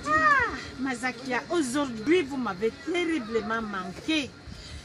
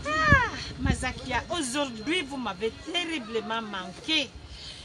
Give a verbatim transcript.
Ah, Mazakia, aujourd'hui vous m'avez terriblement manqué.